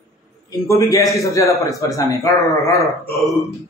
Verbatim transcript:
इनको भी गैस की सबसे ज्यादा परेशानी है।